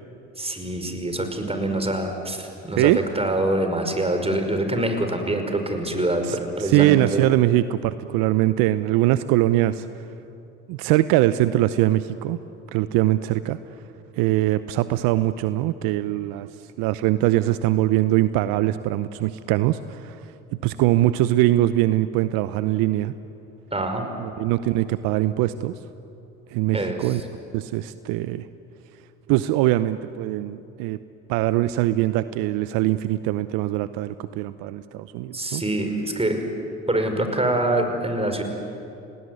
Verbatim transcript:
Sí, sí, eso aquí también nos ha, nos ha ¿Sí? afectado demasiado. Yo, yo sé que en México también, creo que en ciudad pre- Sí, en la Ciudad de precisamente. México, particularmente en algunas colonias cerca del centro de la Ciudad de México, relativamente cerca, eh, pues ha pasado mucho, ¿no? Que las, las rentas ya se están volviendo impagables para muchos mexicanos. Y pues como muchos gringos vienen y pueden trabajar en línea eh, y Ajá. no tienen que pagar impuestos en México, Es, entonces, este, pues obviamente pueden eh, pagar esa vivienda que les sale infinitamente más barata de lo que pudieran pagar en Estados Unidos, ¿no? sí, es que, por ejemplo, acá en la ciudad